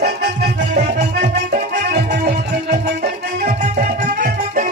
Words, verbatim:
(no speech)